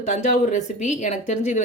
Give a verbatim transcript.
Thanjavur recipe எனக்கு தெரிஞ்சு இது